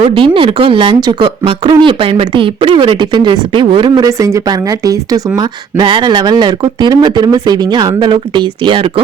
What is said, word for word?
டின்னருக்கும் லஞ்சுக்கும் மக்ரூனியை பயன்படுத்தி இப்படி ஒரு டிஃபன் ரெசிபி ஒரு முறை செஞ்சு பாருங்க. டேஸ்ட்டு சும்மா வேற லெவலில் இருக்கும். திரும்ப திரும்ப செய்வீங்க, அந்த அளவுக்கு டேஸ்டியாக இருக்கும்.